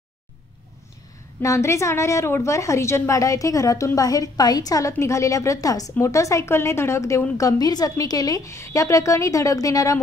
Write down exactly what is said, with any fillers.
नांद्रे जाणाऱ्या रोडवर हरिजनबाडा येथे घरातून बाहेर पायी चालत निघालेल्या वृद्धास मोटरसायकलने धडक देऊन गंभीर जखमी केले। या प्रकरणी धडक देणारा